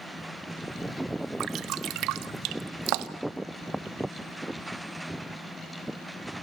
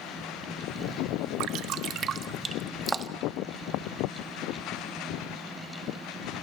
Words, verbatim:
(no speech)